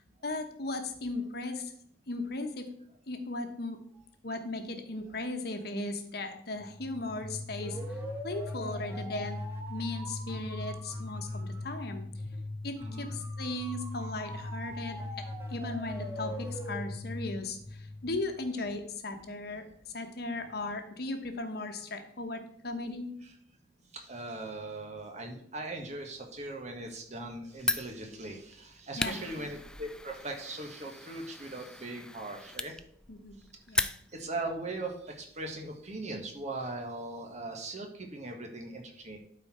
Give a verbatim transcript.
But what's impress, impressive, what what make it impressive is that the humor stays playful rather than mean-spirited most of the time. It keeps things light-hearted e- even when the topics are serious. Do you enjoy satire, satire, or do you prefer more straightforward comedy? Uh, I, I enjoy satire when it's done intelligently, Yeah. especially when it reflects social truths without being harsh. Okay, Mhm. Yeah. it's a way of expressing opinions while uh, still keeping everything entertaining.